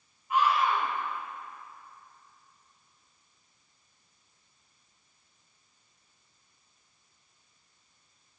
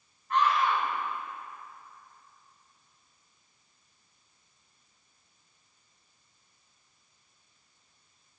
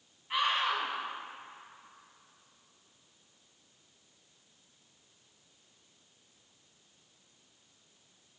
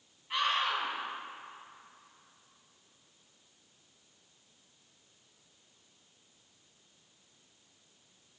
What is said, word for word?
(no speech)